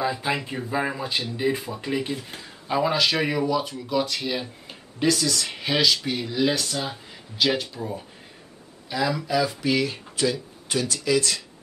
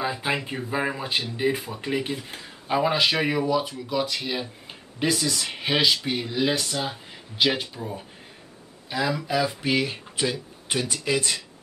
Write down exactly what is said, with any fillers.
I thank you very much indeed for clicking. I want to show you what we got here. This is H P Laser Jet Pro M F P twenty-eight